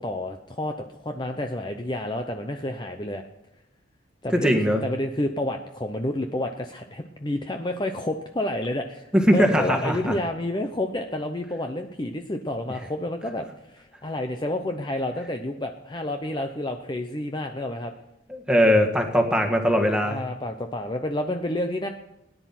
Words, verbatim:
ต่อทอดต่อทอดมาตั้งแต่สมัยอยุธยาแล้วแต่มันไม่เคยหายไปเลยแต่ประเด็นก็จริงเนอะ แต่ประเด็นคือประวัติของมนุษย์หรือประวัติกษัตริย์มีแทบไม่ค่อยครบเท่าไหร่เลยเนี่ยเออประวัติอยุธยามีไม่ครบเนี่ยแต่เรามีประวัติเรื่องผีที่สืบต่อเรามาครบแล้วมันก็แบบอะไรเนี่ยแสดงว่าคนไทยเราตั้งแต่ยุคแบบห้าร้อยปีที่แล้วคือเรา crazy มากนึกออกไหมครับเออปากต่อปากมาตลอดเวลา อ่าปากต่อปากแล้วเป็นแล้วมันเป็นเรื่องที่น่า